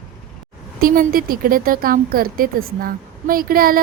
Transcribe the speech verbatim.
ती म्हणते तिकडे तर काम करतेच ना, मग इकडे आल्या